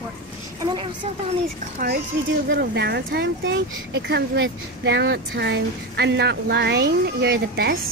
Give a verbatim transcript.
And then I also found these cards. We do a little Valentine thing. It comes with Valentine, I'm not lying, you're the best.